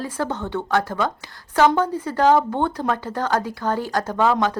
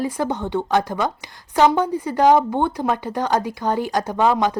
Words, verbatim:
ಸಲ್ಲಿಸಬಹುದು ಅಥವಾ ಸಂಬಂಧಿಸಿದ ಬೂತ್ ಮಟ್ಟದ ಅಧಿಕಾರಿ ಅಥವಾ ಮತ